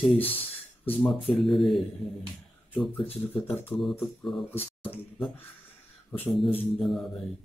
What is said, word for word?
Çeyiz hizmet verileri жоопкерчиликке тартылып атып, кыскартылды да. Ошону өзүм жанагыдай